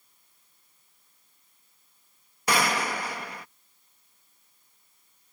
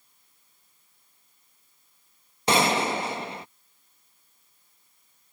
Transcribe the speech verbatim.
(no speech)